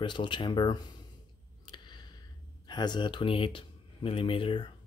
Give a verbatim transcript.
Bristol chamber. Has a twenty-eight millimeter